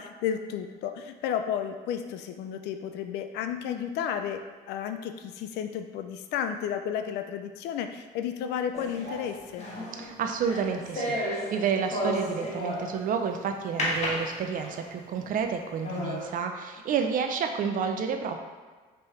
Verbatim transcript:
del tutto. Però poi questo secondo te potrebbe anche aiutare anche chi si sente un po' distante da quella che è la tradizione e ritrovare poi l'interesse? Assolutamente sì. Vivere la storia direttamente sul luogo infatti rende l'esperienza più concreta e condivisa e riesce a coinvolgere proprio